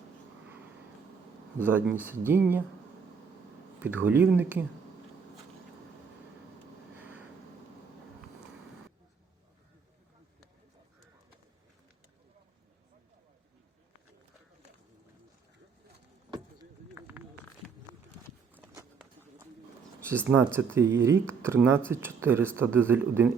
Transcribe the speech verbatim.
задні сидіння, підголівники. шістнадцятий рік, тринадцять чотириста, дизель один